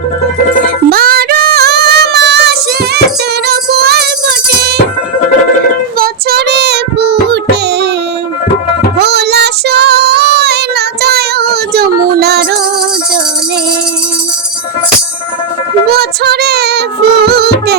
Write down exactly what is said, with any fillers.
বারো মাসে তেরো ফল ফোটে, বছরে ফুটে জলাশয় নাচায় যমুনার জলে, বছরে ফুটে